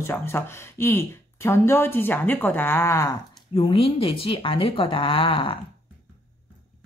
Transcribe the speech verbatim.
그래서 이 견뎌지지 않을 거다. 용인되지 않을 거다.